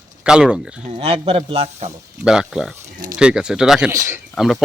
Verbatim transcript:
কালো রঙের, হ্যাঁ একবারে ব্ল্যাক কালো, ব্ল্যাক কালার। ঠিক আছে, এটা রাখেন আমরা